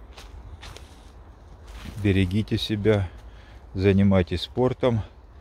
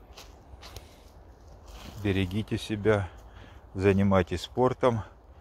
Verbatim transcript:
Берегите себя, занимайтесь спортом.